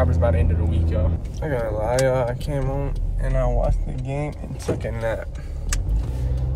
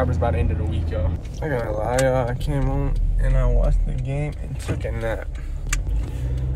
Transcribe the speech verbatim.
by the end of the week, y'all. I gotta lie, y'all. I came home and I watched the game and took a nap.